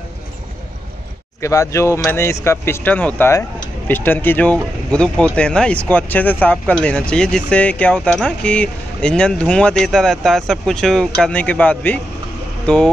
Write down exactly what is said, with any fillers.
उसके बाद जो मैंने इसका पिस्टन होता है, पिस्टन की जो ग्रुप होते हैं ना, इसको अच्छे से साफ़ कर लेना चाहिए, जिससे क्या होता है ना कि इंजन धुआं देता रहता है सब कुछ करने के बाद भी, तो